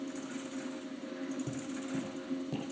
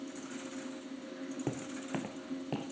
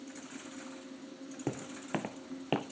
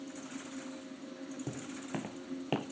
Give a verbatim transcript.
(no speech)